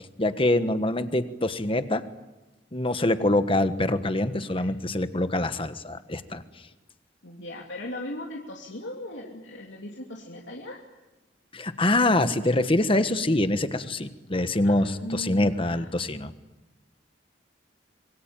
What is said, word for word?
ya que normalmente tocineta no se le coloca al perro caliente, solamente se le coloca la salsa esta. Ya, pero es lo mismo que el tocino, ¿le, le dicen tocineta ya? Ah, si te refieres a eso, sí, en ese caso sí, le decimos Ah, tocineta al tocino.